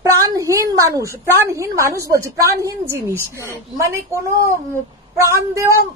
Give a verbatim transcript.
প্রাণহীন মানুষ, প্রাণহীন মানুষ বলছি, প্রাণহীন জিনিস, মানে কোনো প্রাণ দেওয়া